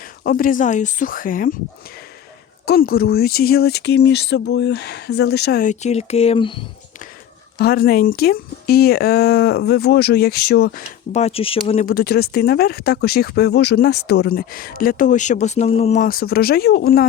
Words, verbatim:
Обрізаю сухе, конкуруючі гілочки між собою, залишаю тільки гарненькі і е, вивожу, якщо бачу, що вони будуть рости наверх, також їх вивожу на сторони, для того, щоб основну масу врожаю у нас